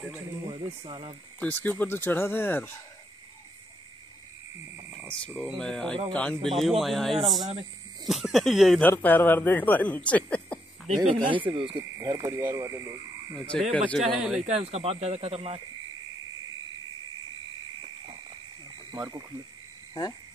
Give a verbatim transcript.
तो इसके ऊपर तो चढ़ा था यार। मैं I can't believe my eyes. ये इधर पैर वैर देख रहा है नीचे। देखते हैं से भी उसके घर परिवार वाले लोग चेक कर बच्चा है, लड़का है, उसका बाप ज्यादा खतरनाक है। मार को खुले हैं